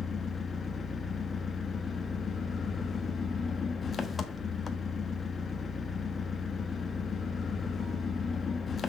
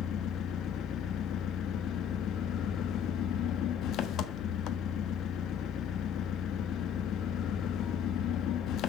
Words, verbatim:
(no speech)